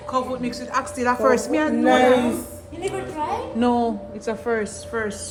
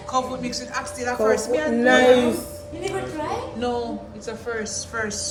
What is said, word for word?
Covered mixed with oxtail at first. Me and nice. You never tried? No, it's a first, first.